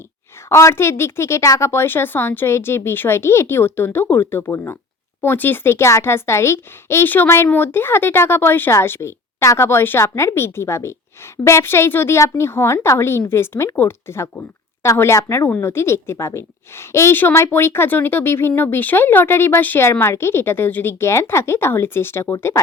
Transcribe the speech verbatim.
অর্থের দিক থেকে টাকা পয়সা সঞ্চয়ের যে বিষয়টি, এটি অত্যন্ত গুরুত্বপূর্ণ। পঁচিশ থেকে আঠাশ তারিখ এই সময়ের মধ্যে হাতে টাকা পয়সা আসবে। টাকা পয়সা আপনার বৃদ্ধি পাবে। ব্যবসায়ী যদি আপনি হন তাহলে ইনভেস্টমেন্ট করতে থাকুন, তাহলে আপনার উন্নতি দেখতে পাবেন। এই সময় পরীক্ষাজনিত বিভিন্ন বিষয়, লটারি বা শেয়ার মার্কেট, এটাতেও যদি জ্ঞান থাকে তাহলে চেষ্টা করতে পারেন।